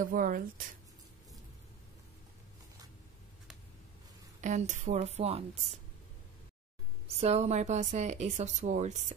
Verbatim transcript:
the world, and Four of Wands. So हमारे पास है Ace of Swords,